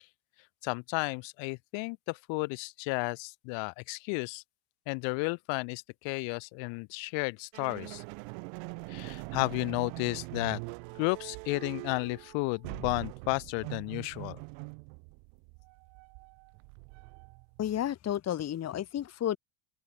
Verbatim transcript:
Sometimes I think the food is just the excuse, and the real fun is the chaos and shared stories. Have you noticed that groups eating only food bond faster than usual? Oh yeah, totally. You know, I think food